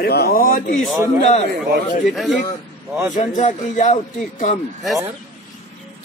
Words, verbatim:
बहुत ही सुंदर, जितनी प्रशंसा की जाए उतनी कम।